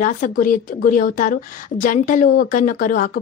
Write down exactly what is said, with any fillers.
నిరాశకు గురి గురి అవుతారు. జంటలు ఒకరినొకరు